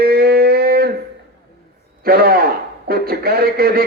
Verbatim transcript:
चलो कुछ करके